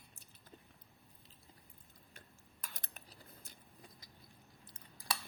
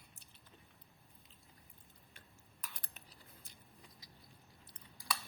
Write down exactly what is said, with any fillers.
(no speech)